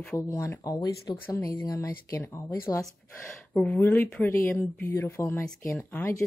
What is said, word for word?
beautiful one. Always looks amazing on my skin. Always lasts really pretty and beautiful on my skin. I just